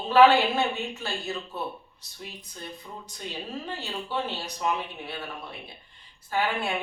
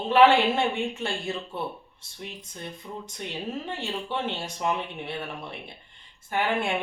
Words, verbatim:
உங்களால் என்ன வீட்டில் இருக்கோ ஸ்வீட்ஸு ஃப்ரூட்ஸு என்ன இருக்கோ நீங்கள் சுவாமிக்கு நிவேதனமாக வைங்க. சரண்யா